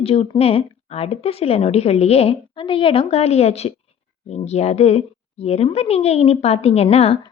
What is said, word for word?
ஜூட்னு அடுத்த சில நொடிகள்லையே அந்த இடம் காலியாச்சு. எங்கேயாவது எறும்பை நீங்கள் இனி பார்த்தீங்கன்னா